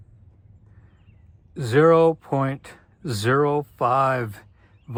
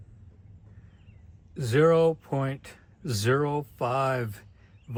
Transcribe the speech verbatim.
zero point zero five